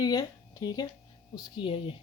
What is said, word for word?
ठीक है ठीक है उसकी है ये।